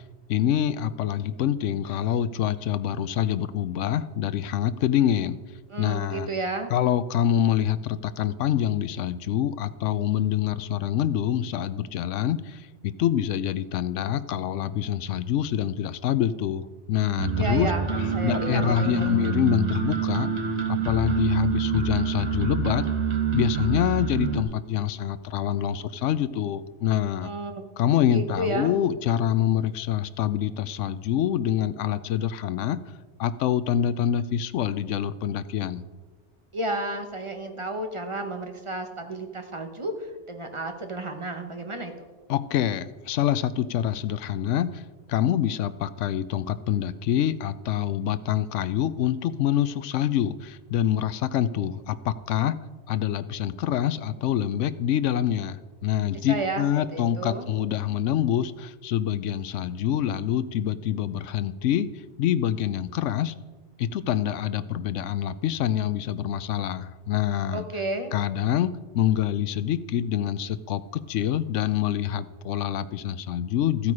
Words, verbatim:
Ini apalagi penting kalau cuaca baru saja berubah dari hangat ke dingin. Mmm, Nah, gitu ya. kalau kamu melihat retakan panjang di salju atau mendengar suara ngedung saat berjalan, itu bisa jadi tanda kalau lapisan salju sedang tidak stabil tuh. Nah, Ya terus ya, saya ingat daerah sih. yang miring dan terbuka, apalagi habis hujan salju lebat, biasanya jadi tempat yang sangat rawan longsor salju tuh. Nah, Mmm, kamu ingin gitu ya. tahu cara memeriksa stabilitas salju dengan alat sederhana atau tanda-tanda visual di jalur pendakian? Ya, saya ingin tahu cara memeriksa stabilitas salju dengan alat sederhana. Bagaimana itu? Oke, salah satu cara sederhana, kamu bisa pakai tongkat pendaki atau batang kayu untuk menusuk salju dan merasakan tuh apakah ada lapisan keras atau lembek di dalamnya. Nah, Bisa ya, jika seperti itu. tongkat mudah menembus sebagian salju lalu tiba-tiba berhenti di bagian yang keras, itu tanda ada perbedaan lapisan yang bisa bermasalah. Nah, Oke. kadang menggali sedikit dengan sekop kecil dan melihat pola lapisan salju